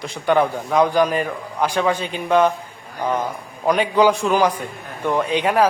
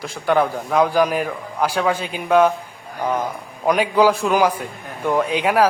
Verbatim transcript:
উত্তরসত্তা রাউজান রাউজানের আশেপাশে কিংবা অনেকগুলো শোরুম আছে, তো এখানে